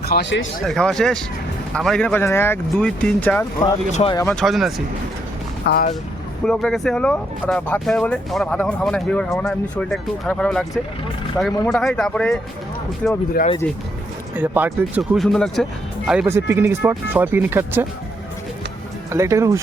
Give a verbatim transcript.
খাওয়া শেষ খাওয়া শেষ আমার এখানে কজন এক দুই তিন চার পাঁচ ছয় আমরা ছজন আছি আর পুলকটা গেছে হলো ওরা ভাত খাবে বলে আমরা ভাত এখন খাবো না হেভি করে খাবো না এমনি শরীরটা একটু খারাপ খারাপ লাগছে তাকে মোমোটা খাই তারপরে ঘুরতে যাবো ভিতরে আর এই যে এই যে পার্কটা দেখছো খুবই সুন্দর লাগছে আর এই পাশে পিকনিক স্পট সবাই পিকনিক খাচ্ছে লেকটা কিন্তু খুব